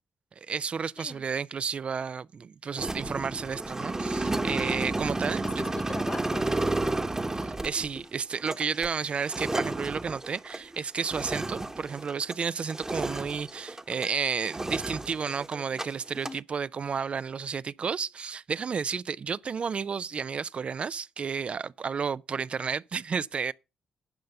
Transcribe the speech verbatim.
Es su Sí. responsabilidad inclusiva, pues, este, informarse de esto, ¿no? Eh, como tal, yo- Es tu trabajo. eh, sí, este, lo que yo te iba a mencionar es que, por ejemplo, yo lo que noté es que su acento, por ejemplo, ves que tiene este acento como muy eh, eh, distintivo, ¿no? Como de que el estereotipo de cómo hablan los asiáticos. Déjame decirte, yo tengo amigos y amigas coreanas que ah, hablo por internet, este.